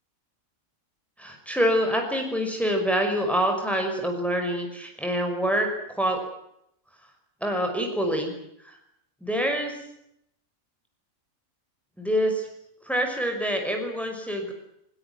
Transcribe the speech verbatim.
True. I think we should value all types of learning and work qual- uh, equally. There's this pressure that everyone should